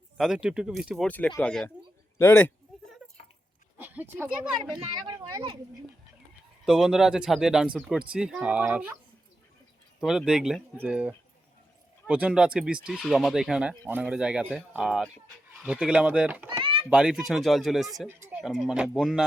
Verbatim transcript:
তাদের টিপটিপে বৃষ্টি পড়ছিল একটু আগে। রে তো বন্ধুরা আছে ছাদে ডান্স শুট করছি, আর তোমরা তো দেখলে যে প্রচণ্ড আজকে বৃষ্টি, শুধু আমাদের এখানে না অনেক অনেক জায়গাতে। আর ধরতে গেলে আমাদের বাড়ির পিছনে জল চলে এসছে, কারণ মানে বন্যা